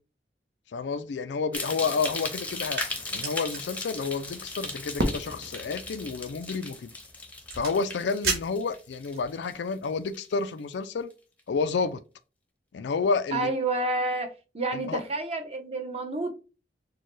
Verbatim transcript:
فاهم قصدي؟ يعني هو بي هو اه هو كده كده ه- يعني هو المسلسل هو ديكستر ده كده كده شخص قاتل ومجرم وكده. فهو استغل ان هو يعني، وبعدين حاجه كمان، هو ديكستر في المسلسل هو ظابط، يعني هو اللي ايوه، يعني ان اه تخيل ان المنوط